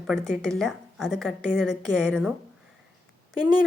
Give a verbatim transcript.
ഉൾപ്പെടുത്തിയിട്ടില്ല, അത് കട്ട് ചെയ്തെടുക്കുകയായിരുന്നു. പിന്നീട്